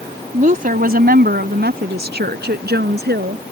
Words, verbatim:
Luther was a member of the Methodist Church at Jones Hill.